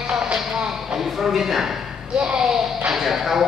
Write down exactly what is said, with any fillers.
Are you from Vietnam? Yeah, I am.